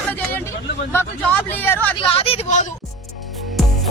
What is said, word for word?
చేయండి, మాకు జాబ్లు ఇయ్యారు, అది కాదు ఇది పోదు.